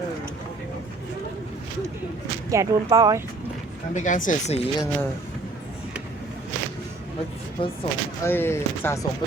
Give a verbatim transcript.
อย่าโดนปอยมันเป็นการเสียดสีกันเออผสมไอ้สะสม